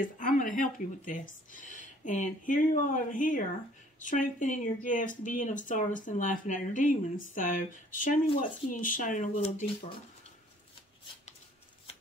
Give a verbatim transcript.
I'm going to help you with this. And here you are over here, strengthening your gifts, being of service, and laughing at your demons. So show me what's being shown a little deeper.